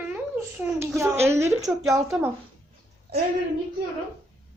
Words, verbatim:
Ne olsun bir ya? Kızım ellerim çok yal, tamam. Ellerimi yıkıyorum.